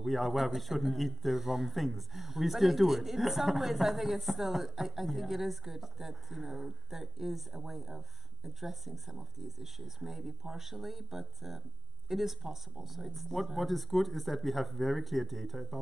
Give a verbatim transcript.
We are aware we shouldn't eat the wrong things. We but still it, do it. In some ways, I think it's still. I, I think yeah. it is good that you know there is a way of addressing some of these issues, maybe partially, but uh, it is possible. So it's. What What is good is that we have very clear data about.